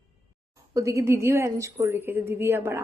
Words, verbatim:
ওদিকে দিদিও অ্যারেঞ্জ করে রেখেছে, দিদি আবার